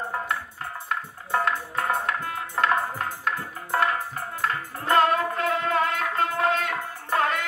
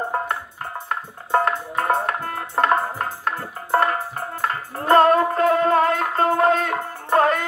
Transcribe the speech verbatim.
(no speech)